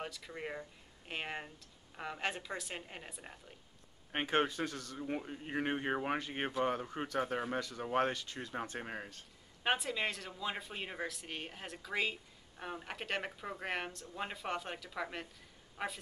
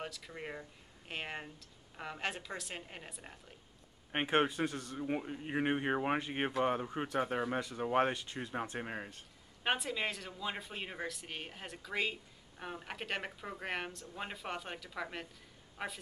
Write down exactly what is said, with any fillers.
college career and um, as a person and as an athlete. And Coach, since you're new here, why don't you give uh, the recruits out there a message of why they should choose Mount Saint Mary's? Mount Saint Mary's is a wonderful university. It has a great um, academic programs, a wonderful athletic department. Our